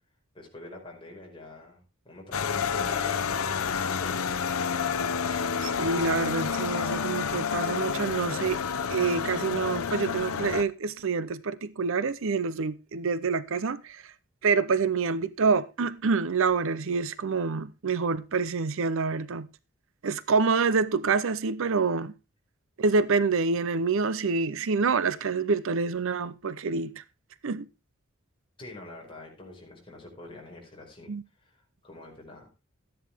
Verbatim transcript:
Después de la pandemia ya uno también Y la verdad, sí, me pasa mucho, no sé, eh, casi no, pues yo tengo cla- eh, estudiantes particulares y se los doy desde la casa, pero pues en mi ámbito laboral sí es como mejor presencial, la verdad. Es cómodo desde tu casa, sí, pero es depende, y en el mío, sí, sí, no, las clases virtuales es una porquerita. sí, no, la verdad hay profesiones que no se podrían ejercer así como desde la,